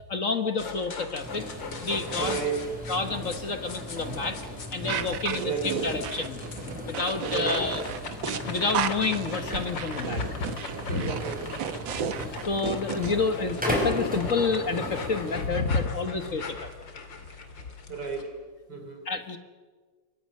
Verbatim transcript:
along with the flow of the traffic, the cars, cars and buses are coming from the back and they're walking in the same direction without uh, without knowing what's coming from the back. So, you know, it's like a simple and effective method that always fails the traffic. Right. Mm-hmm.